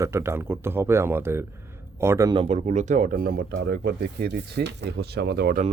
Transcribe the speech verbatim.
অর্ডারটা ডান করতে হবে আমাদের অর্ডার নাম্বারগুলোতে। অর্ডার নাম্বারটা আরও একবার দেখিয়ে দিচ্ছি। এই হচ্ছে আমাদের অর্ডার